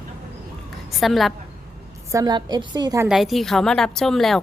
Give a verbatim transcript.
สำหรับสำหรับ เอฟ ซี ท่านใดที่เขามารับชมแล้ว